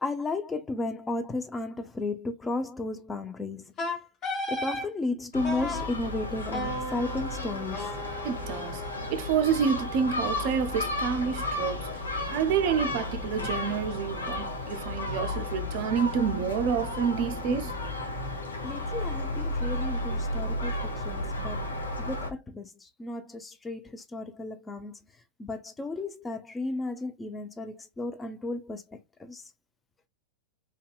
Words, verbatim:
I like it when authors aren't afraid to cross those boundaries. It often leads to most innovative and exciting stories. It does. It forces you to think outside of the established tropes. Are there any particular genres you find, you find yourself returning to more often these days? Lately, I have been really into historical fictions, but with a twist, not just straight historical accounts, but stories that reimagine events or explore untold perspectives.